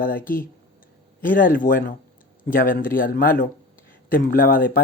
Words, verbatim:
de aquí. Era el bueno, ya vendría el malo. Temblaba de